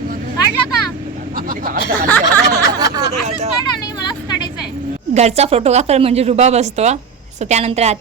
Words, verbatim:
काढला का? घरचा फोटोग्राफर म्हणजे रुबाब असतो. सो त्यानंतर